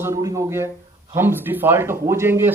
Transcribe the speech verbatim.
जरूरी हो गया है। हम डिफॉल्ट हो जाएंगे